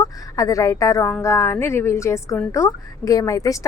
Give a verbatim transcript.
అది రైటా రాంగా అని రివీల్ చేసుకుంటూ గేమ్ అయితే